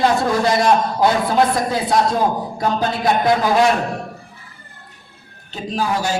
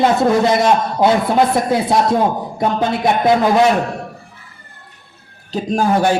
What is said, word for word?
शुरू हो जाएगा और समझ सकते हैं साथियों कंपनी का टर्नओवर कितना होगा।